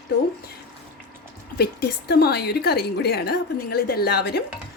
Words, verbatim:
ഏറ്റവും വ്യത്യസ്തമായൊരു കറിയും കൂടിയാണ്. അപ്പോൾ നിങ്ങളിതെല്ലാവരും